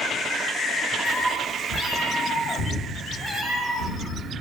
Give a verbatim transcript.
(no speech)